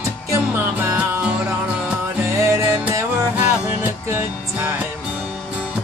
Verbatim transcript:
Took your mama out on a date and they were having a good time.